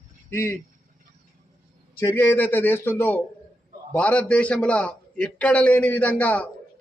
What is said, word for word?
ఈ చర్య ఏదైతే చేస్తుందో భారతదేశంలో ఎక్కడ లేని విధంగా